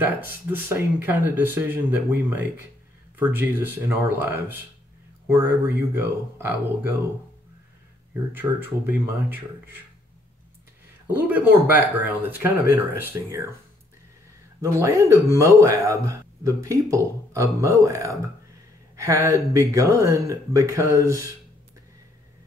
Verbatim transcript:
That's the same kind of decision that we make for Jesus in our lives. Wherever you go, I will go. Your church will be my church. A little bit more background that's kind of interesting here. The land of Moab, the people of Moab, had begun because